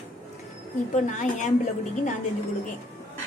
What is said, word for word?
இப்போ நான் என் பிள்ளை குட்டிக்கு நான் செஞ்சு கொடுக்கேன்.